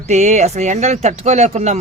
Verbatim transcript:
అసలు ఎండలు తట్టుకోలేకున్నాం.